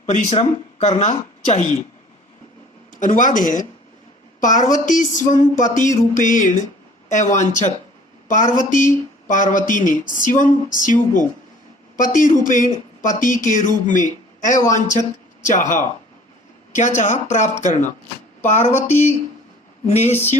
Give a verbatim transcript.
परिश्रम करना चाहिए। अनुवाद है, पार्वती स्वम पति रूपेण अवांछत। पार्वती पार्वती ने शिवम शिव को पति रूपेण पति के रूप में अवांछत चाहा। क्या चाहा? प्राप्त करना। पार्वती ने शिव